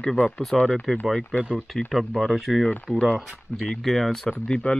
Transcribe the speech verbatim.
कि वापस आ रहे थे बाइक पे तो ठीक ठाक बारिश हुई और पूरा भीग गया। सर्दी पहले